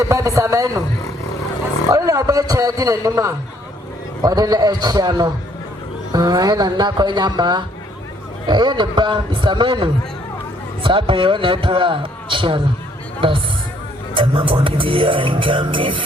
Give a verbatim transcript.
Baby Samenu. Only about charging a lima. Or the Echiano. I am not going yamba. I am the bar, Samenu. Sabe on a chiano. That's a money behind me.